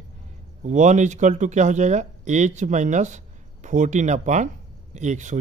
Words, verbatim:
one is equal to क्या हो जाएगा एच माइनस फोर्टीन अपान एक्स हो